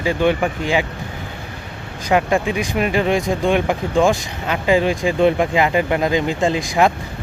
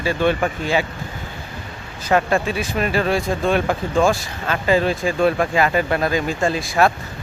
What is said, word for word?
দোয়েল পাখি এক, সাতটা তিরিশ মিনিটে রয়েছে দোয়েল পাখি দশ, আটটায় রয়েছে দোয়েল পাখি আটের ব্যানারে মিতালি সাত।